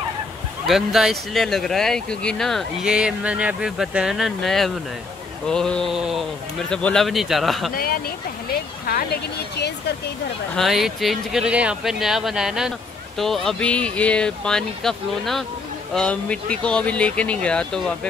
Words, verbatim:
गंदा इसलिए लग रहा है क्योंकि ना ये मैंने अभी बताया ना नया बनाया। ओह मेरे से बोला भी नहीं चाह रहा। नया नहीं पहले था लेकिन ये चेंज करके इधर बना। हाँ ये चेंज करके यहाँ पे नया बनाया ना, तो अभी ये पानी का फ्लो ना आ, मिट्टी को अभी लेके नहीं गया, तो वहाँ पे